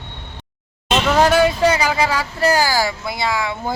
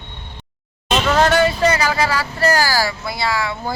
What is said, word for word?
ঘটনাটা হয়েছে কালকে রাত্রে